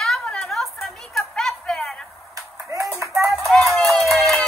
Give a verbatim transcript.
la nostra amica Pepper. Vieni Pepper!